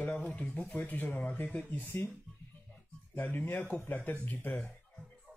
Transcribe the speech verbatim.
Là, vous, vous pouvez toujours remarquer que ici, la lumière coupe la tête du Père.